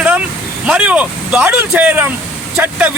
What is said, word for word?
మరియు దాడులు చేయడం చట్ట